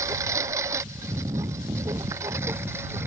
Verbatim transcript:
(no speech)